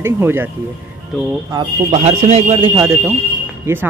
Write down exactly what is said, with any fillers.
Setting हो जाती है। तो आपको बाहर से मैं एक बार दिखा देता हूँ। ये